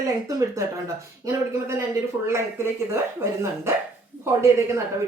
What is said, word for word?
ലെങ്ത്തും എടുത്തിട്ടുണ്ട്. ഇങ്ങനെ പിടിക്കുമ്പോൾ തന്നെ എൻ്റെ ഒരു ഫുൾ ലെങ്ത്തിലേക്ക് ഇത് വരുന്നുണ്ട്. ഹോൾഡ് ചെയ്തേക്കുന്ന കേട്ടോ.